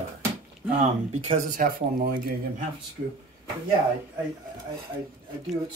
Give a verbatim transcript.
Um, because it's half full, I'm only giving him half a scoop. But yeah, I, I, I, I, I do it